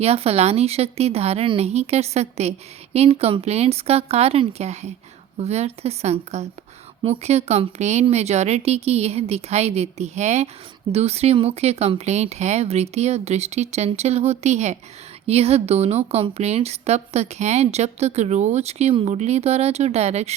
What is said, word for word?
या फलानी शक्ति धारण नहीं कर सकते। इन कंप्लेंट्स का कारण क्या है? व्यर्थ संकल्प। मुख्य कंप्लेंट मेजॉरिटी की यह दिखाई देती है। दूसरी मुख्य कंप्लेंट है वृत्ति और दृष्टि चंचल होती है। यह दोनों कंप्लेंट्स तब तक हैं जब तक रोज की मुरली द्वारा जो डायरेक्शन